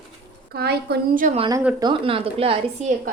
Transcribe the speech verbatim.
காய் கொஞ்சம் வணங்கட்டும். நான் அதுக்குள்ளே அரிசியை